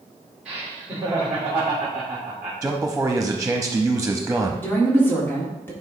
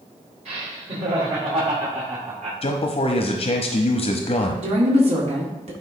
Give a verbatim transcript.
Jump before he has a chance to use his gun. During the mazurka,